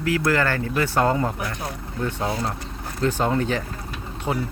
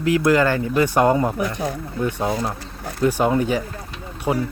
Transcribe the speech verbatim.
บีเบอร์อะไรนี่เบอร์สองบอกนะเบอร์สองเนาะเบอร์สองนี่จะทน